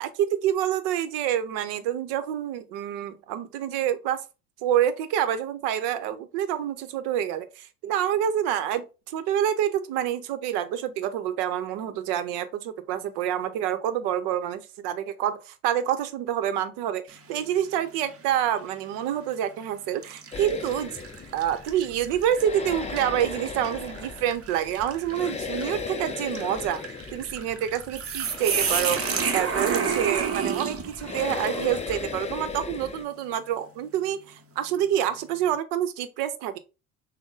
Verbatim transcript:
আ কিন্তু কি বলতো এই যে মানে তুমি যখন উম আম তুমি যে ক্লাস চার এ থেকে আবার যখন পাঁচ এ আ উঠলে তখন হচ্ছে ছোট হয়ে গেলে। কিন্তু আমার কাছে না আ ছোটবেলায় তো এটা মানে ছোটই লাগতো। সত্যি কথা বলতে আমার মনে হতো যে আমি এত ছোট ক্লাসে পড়ি। আমার থেকে আরো কত বড়, বড় মানুষ আছে তাদেরকে কত তাদের কথা শুনতে হবে, মানতে হবে। তো এই জিনিসটা আরকি একটা মানে মনে হতো যে একটা হ্যাসেল। কিন্তু জ আ তুমি ইউনিভার্সিটিতে উঠলে আবার এই জিনিসটা আমার কাছে ডিফারেন্ট লাগে। আমার কাছে মনে হয় জুনিয়র থাকার যে মজা, তুমি সিনিয়রদের কাছ থেকে ট্রিট চাইতে পারো। তারপরে হচ্ছে মানে অনেক কিছুতে আর হেল্প চাইতে পারো। তোমার তখন নতুন, নতুন মাত্র মানে তুমি আসলে কি আশেপাশের অনেক মানুষ ডিপ্রেস থাকে।